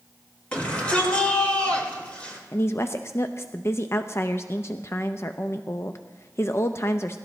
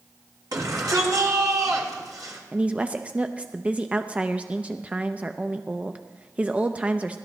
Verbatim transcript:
Come on! And these Wessex nooks, the busy outsiders' ancient times are only old. His old times are